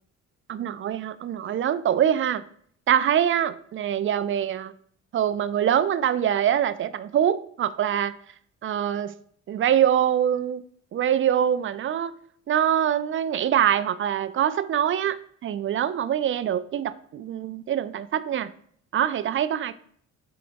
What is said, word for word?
Ông nội hả? Ông nội lớn tuổi ha. Tao thấy á, nè giờ mày à, thường mà người lớn bên tao về á là sẽ tặng thuốc hoặc là ờ, radio radio mà nó nó nó nhảy đài hoặc là có sách nói á thì người lớn họ mới nghe được chứ đọc chứ đừng tặng sách nha. Đó thì tao thấy có hai